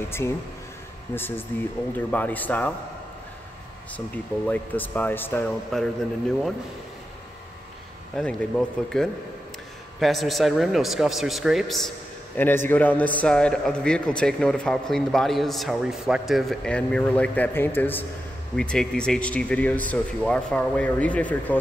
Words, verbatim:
eighteen. This is the older body style. Some people like this body style better than the new one. I think they both look good. Passenger side rim, no scuffs or scrapes. And as you go down this side of the vehicle, take note of how clean the body is, how reflective and mirror-like that paint is. We take these H D videos, so if you are far away or even if you're close,